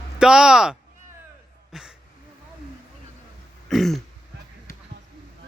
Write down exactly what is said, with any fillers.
Da!